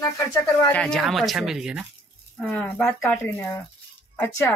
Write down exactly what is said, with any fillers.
खर्चा करवा रही है। जाम अच्छा मिल गया ना। हाँ बात काट रही है। अच्छा